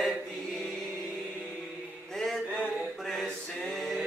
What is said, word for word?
ti, de tu presencia.